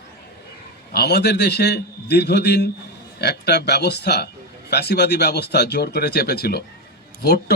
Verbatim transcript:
আমাদের দেশে দীর্ঘদিন একটা ব্যবস্থা, ফ্যাসিবাদী ব্যবস্থা জোর করে চেপেছিল। ভোট